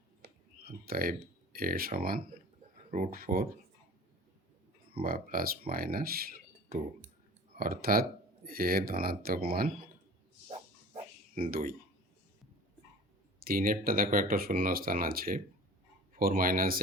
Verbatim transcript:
অতএব এ সমান root four বা প্লাস মাইনাস টু, অর্থাৎ এ ধনাত্মক মান দুই। তিনেরটা দেখো একটা শূন্যস্থান আছে, ফোর মাইনাস